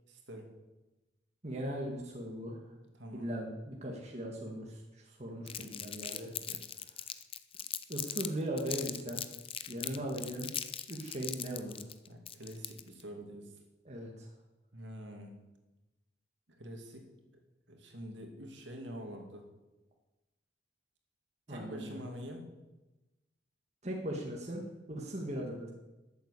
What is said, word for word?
İsterim. Genel bir soru bu. Tamam. İlla birkaç kişi daha sormuş, sormuştur illa bir yerde. Issız bir adaya gitsen yanına alacağın üç şey ne olurdu? Yani klasik bir sorudayız. Evet. Hmm. Klasik. Şimdi üç şey ne olurdu? Tek başıma mıyım? Tek başınasın, ıssız bir adadasın.